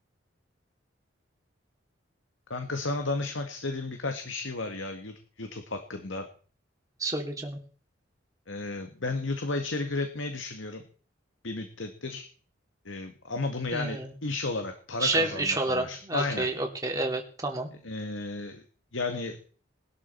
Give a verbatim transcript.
Kanka sana danışmak istediğim birkaç bir şey var ya Yu- YouTube hakkında. Söyle canım. Ee, ben YouTube'a içerik üretmeyi düşünüyorum bir müddettir. Ee, ama bunu yani Hmm. iş olarak para Şef iş kazanmak olarak. amaçlı. Aynen. Okey, okey, evet, tamam. Ee, yani